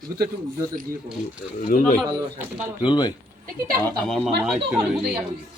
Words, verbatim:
rule ভাই rule ভাই আমার মামা